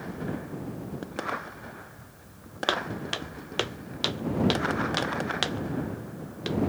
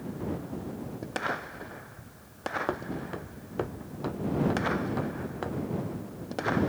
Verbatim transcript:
(no speech)